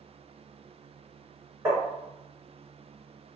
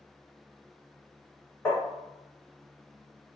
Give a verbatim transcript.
(no speech)